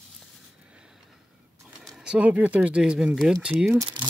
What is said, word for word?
So I hope your Thursday has been good to you.